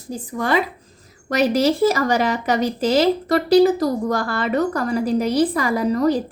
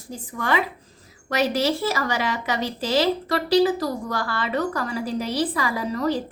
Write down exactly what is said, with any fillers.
This word. Vaidehi ಅವರ ಕವಿತೆ ತೊಟ್ಟಿಲು ತೂಗುವ ಹಾಡು ಕವನದಿಂದ ಈ ಸಾಲನ್ನು ಎತ್ತಿ